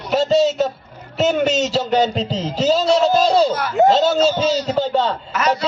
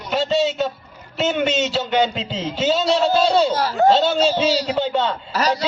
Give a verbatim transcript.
Kati ka timbi jong K N P T. Kiyong nga nataro. Anong F C di ba?